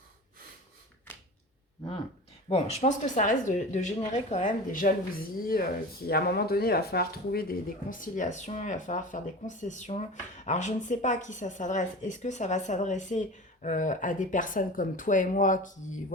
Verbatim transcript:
Mmh. Bon, je pense que ça reste de, de générer quand même des jalousies, euh, qui à un moment donné, il va falloir trouver des, des conciliations, il va falloir faire des concessions. Alors, je ne sais pas à qui ça s'adresse. Est-ce que ça va s'adresser euh, à des personnes comme toi et moi qui...